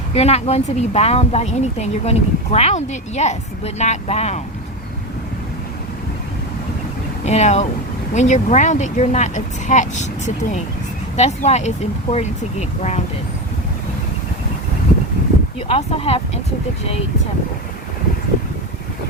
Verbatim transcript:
You're not going to be bound by anything. You're going to be grounded, yes, but not bound. You know, when you're grounded, you're not attached to things. That's why it's important to get grounded. You also have entered the Jade Temple.